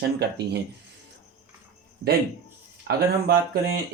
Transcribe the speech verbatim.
करती हैं। देन अगर हम बात करें